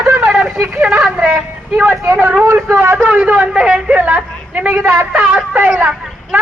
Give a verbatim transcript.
ಅದು ಮೇಡಮ್ ಶಿಕ್ಷಣ ಅಂದ್ರೆ ಇವತ್ತೇನೋ ರೂಲ್ಸ್ ಅದು ಇದು ಅಂತ ಹೇಳ್ತಿರಲ್ಲ, ನಿಮಗಿದು ಅರ್ಥ ಆಗ್ತಾ ಇಲ್ಲ.